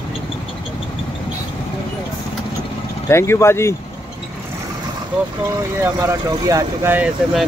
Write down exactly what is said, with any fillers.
Thank you बाजी। दोस्तों ये हमारा डॉगी आ चुका है, ऐसे मैं